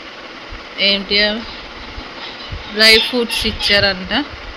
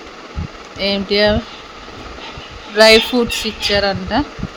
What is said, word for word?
ఏంటి dry fruits ఇచ్చారంట.